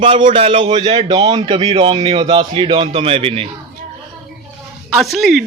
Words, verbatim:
बार वो डायलॉग हो जाए, डॉन कभी रॉन्ग नहीं होता, असली डॉन तो मैं भी नहीं। असली